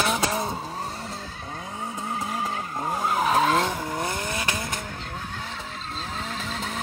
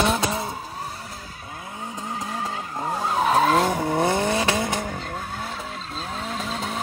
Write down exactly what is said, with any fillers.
(no speech)